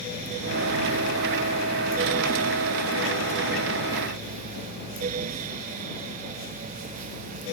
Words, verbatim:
(no speech)